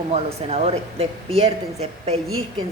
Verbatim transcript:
como a los senadores, despiértense, pellizquense.